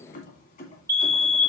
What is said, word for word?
(no speech)